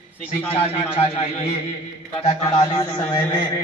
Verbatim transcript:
शिक्षा दीक्षा के लिए तत्कालीन समय में